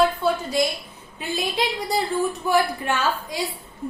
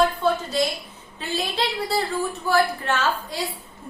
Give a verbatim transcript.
For today, related with the root word graph is